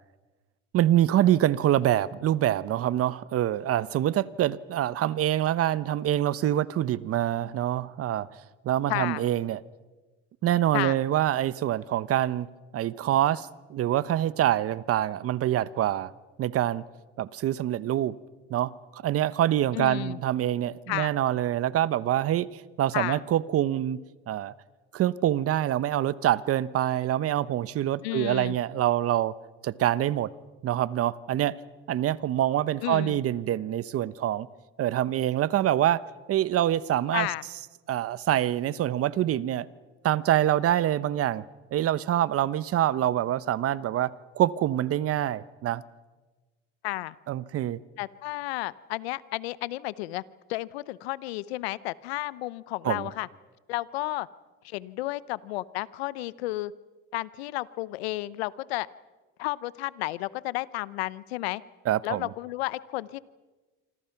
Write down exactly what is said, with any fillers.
มันมีข้อดีกันคนละแบบรูปแบบเนาะครับเนาะเอออ่าสมมุติถ้าเกิดอ่าทำเองแล้วกันทำเองเราซื้อวัตถุดิบมาเนาะอ่าแล้วมาค่ะทำเองเนี่ยแน่นอนเลยค่ะว่าไอ้ส่วนของการไอ้คอสต์หรือว่าค่าใช้จ่ายต่างๆอะมันประหยัดกว่าในการแบบซื้อสำเร็จรูปเนาะอันเนี้ยข้อดีของการอืมทำเองเนี่ยค่ะแน่นอนเลยแล้วก็แบบว่าเฮ้ยเราสาค่ะมารถควบคุมอ่า เครื่องปรุงได้เราไม่เอารสจัดเกินไปเราไม่เอาผงชูรสอืหรืออะไรเงี้ยมเราเราจัดการได้หมดเนาะครับเนาะอันเนี้ยอันเนี้ยผมมองว่าเป็นข้ออืมดีเด่นๆในส่วนของเอ่อทำเองแล้วก็แบบว่าเฮ้ยเราจะสามารถค่ะสอ่าใส่ในส่วนของวัตถุดิบเนี่ยตามใจเราได้เลยบางอย่างเฮ้ยเราชอบเราไม่ชอบเราแบบว่าสามารถแบบว่าควบคุมมันได้ง่ายนะค่ะ โอเคแต่ถ้าอันเนี้ยอันนี้อันนี้หมายถึงอะตัวเองพูดถึงข้อดีใช่ไหมแต่ถ้ามุมของผมเราอะค่ะเราก็เห็นด้วยกับหมวกนะข้อดีคือการที่เราปรุงเองเราก็จะชอบรสชาติไหนเราก็จะได้ตามนั้นใช่ไหมครับผมแล้วเราก็ไม่รู้ว่าไอ้คนที่